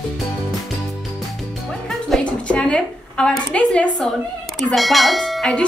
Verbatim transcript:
Welcome to my YouTube channel. Our today's lesson is about addition.